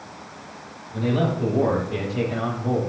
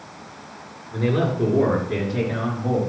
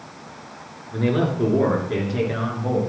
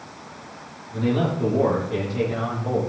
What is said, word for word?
When they left the war, they had taken on both